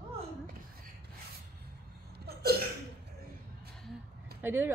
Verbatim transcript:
Ở đứa